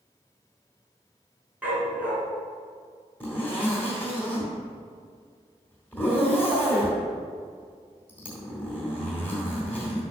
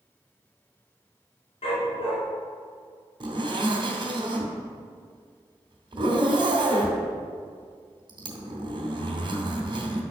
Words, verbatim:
(no speech)